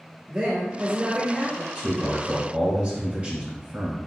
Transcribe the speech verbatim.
Then, as nothing happened, Sweetwater felt all his convictions confirmed.